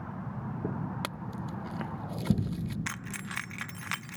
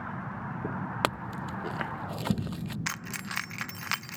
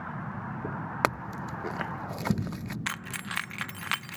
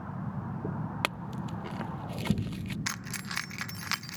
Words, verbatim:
(no speech)